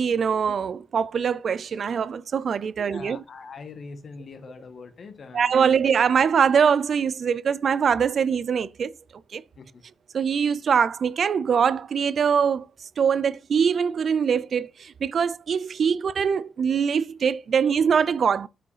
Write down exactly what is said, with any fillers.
you know, popular question. I have also heard it earlier. Yeah, I I recently heard about it, and I've already, uh, my father also used to say, because my father said he's an atheist. Okay. So he used to ask me, can God create a stone that he even couldn't lift it? Because if he couldn't lift it, then he's not a God.